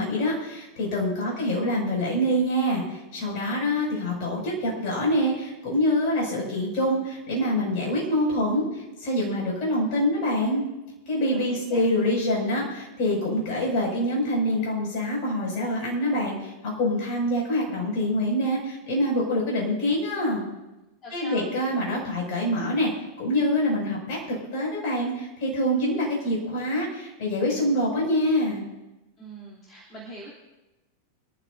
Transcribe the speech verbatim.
vậy đó thì từng có cái hiểu lầm về lễ nghi nha. Sau đó đó thì họ tổ chức gặp gỡ nè, cũng như á là sự kiện chung để mà mình giải quyết mâu thuẫn, xây dựng lại được cái lòng tin đó bạn. Cái bê bê xê Religion á thì cũng kể về cái nhóm thanh niên Công giáo và Hồi giáo ở Anh đó bạn. Họ cùng tham gia các hoạt động thiện nguyện nè để mà vượt qua được cái định kiến á. Thật Cái sao? việc á, mà đối thoại cởi mở nè, cũng như á là mình hợp tác thực tế đó bạn, thì thường chính là cái chìa khóa để giải quyết xung đột đó nha. Ừm, mình hiểu